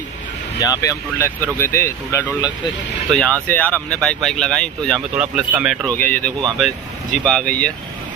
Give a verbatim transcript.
यहाँ पे हम टोल टैक्स पे रुके थे, टूडा टोल टैक्स पे। तो यहाँ से यार हमने बाइक बाइक लगाई, तो यहाँ पे थोड़ा प्लस का मैटर हो गया। ये देखो वहाँ पे जीप आ गई है।